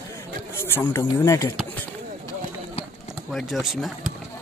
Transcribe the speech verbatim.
चङटङ United white जर्सीमा